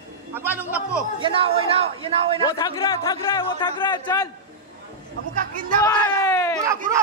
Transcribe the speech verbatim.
अब नपो ये ना ओए ना ये ना ओए ना वो थक रहा है थक रहा है वो थक रहा है चल अब का किन्ना